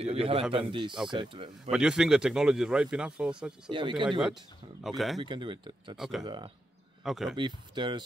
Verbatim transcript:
You, you haven't, haven't done this. Okay. But, but you think the technology is ripe enough for such, such yeah, something like that? Yeah, we can do it. Okay. We, we can do it. That, that's okay. Not, uh, okay. But if there's